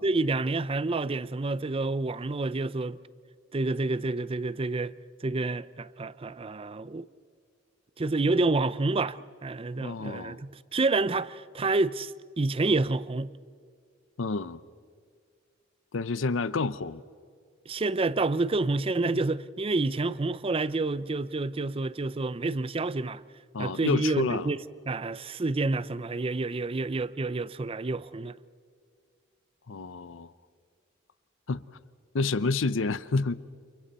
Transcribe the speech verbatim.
这一两年还闹点什么这个网络，就是说这个这个这个这个这个这个呃呃呃呃，我就是有点网红吧，呃呃，哦，虽然他他以前也很红，嗯，但是现在更红。现在倒不是更红，现在就是因为以前红，后来就就就就说就说没什么消息嘛，啊，啊，最又近又有些出了。啊事件呐、什么，又又又又又又又出来又红了。哦，那什么事件？